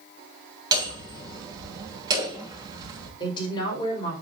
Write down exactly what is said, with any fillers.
They did not wear mufflers.